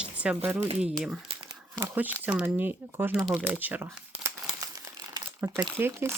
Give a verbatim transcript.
хочеться, беру і їм. А хочеться мені кожного вечора. Отаке якесь